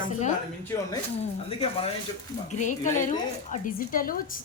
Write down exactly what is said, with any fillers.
మించి ఉన్నాయి. అందుకే మనం ఏం చెప్తున్నాం, గ్రే కలర్ డిజిటల్